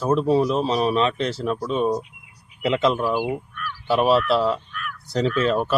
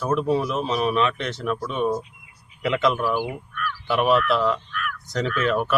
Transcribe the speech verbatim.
తౌడు భూమిలో మనం నాట్లు వేసినప్పుడు పిలకలు రావు, తర్వాత చనిపోయే అవకాశం